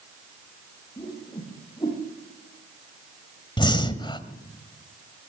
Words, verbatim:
(no speech)